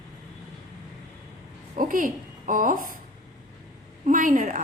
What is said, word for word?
okay, of minor R.